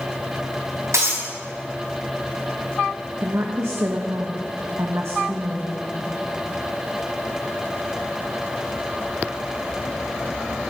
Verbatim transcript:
Termakis dalam tandas ini.